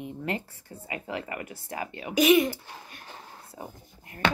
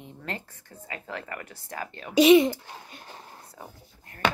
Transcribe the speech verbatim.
mix because I feel like that would just stab you. So here we go.